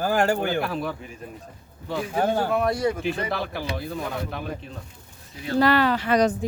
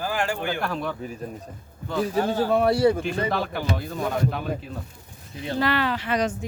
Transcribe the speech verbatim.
মামা আড়ে বই কাম কর ব্রিজের নিচে ব্রিজের নিচে মামা ইয়ে টি-শার্ট ডাল কালো এই যে মরা দাম কি না না কাগজ